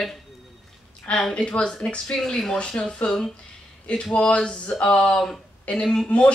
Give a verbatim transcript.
And it was an extremely emotional film. It was um, an emotional